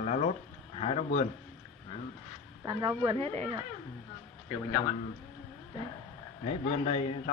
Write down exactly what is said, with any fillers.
lá lốt hái trong vườn. Toàn rau vườn hết đấy ạ. Từ bên trong ạ. Đấy, vườn đây